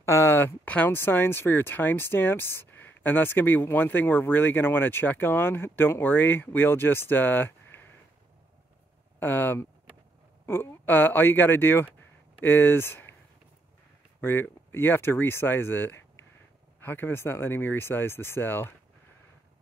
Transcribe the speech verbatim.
uh, pound signs for your timestamps. And that's going to be one thing we're really going to want to check on. Don't worry. We'll just, uh, um, uh, all you got to do is, where you, you have to resize it. How come it's not letting me resize the cell?